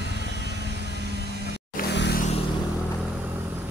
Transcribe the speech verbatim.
(no speech)